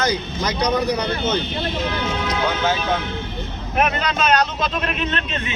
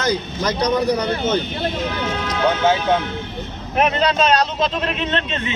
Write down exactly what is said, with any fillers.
মাইকটা আমার দেন আমি কই কোন ভাই কোন এ মিলন ভাই আলু কত করে কিনলেন কেজি